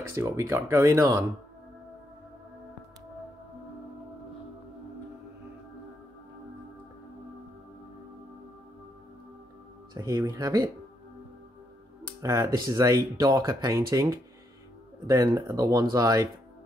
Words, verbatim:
See what we got going on. So here we have it. Uh, this is a darker painting than the ones I've